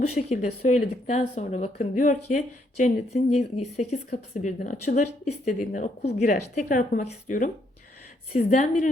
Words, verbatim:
Bu şekilde söyledikten sonra bakın diyor ki cennetin sekiz kapısı birden açılır. İstediğinden okul girer. Tekrar okumak istiyorum. Sizden birinin